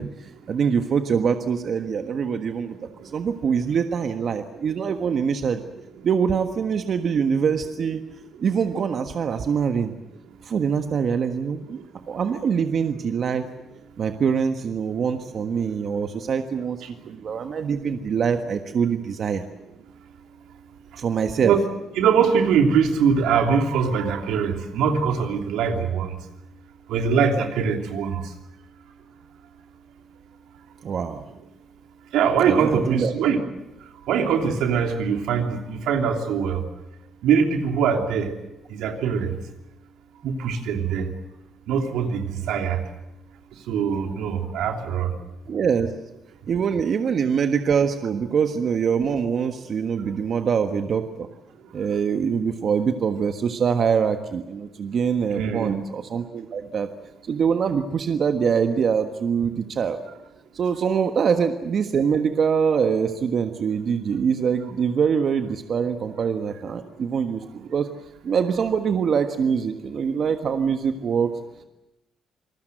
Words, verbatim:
I think you fought your battles early and everybody even got across. Some people is later in life. It's not even initially. They would have finished maybe university, even gone as far as marrying. Before they now start realizing, you know, am I living the life my parents, you know, want for me or society wants me to live? Or am I living the life I truly desire for myself? But you know, most people in priesthood are being forced by their parents, not because of the life they want, but it's the life their parents want. Wow. Yeah, when I you come never to knew priest, that. when you, when you come to seminary school, you find it, you find out so well. Many people who are there is their parents who pushed them there, not what they desired. So no, I have to run. Yes, even even in medical school, because you know your mom wants to you know be the mother of a doctor, uh, you know, before a bit of a social hierarchy, you know, to gain a point or something like that. So they will not be pushing that the idea to the child. So some of that I said this uh, medical uh, student to a D J is like the very very disparaging comparison I can even use to because you might be somebody who likes music, you know, you like how music works,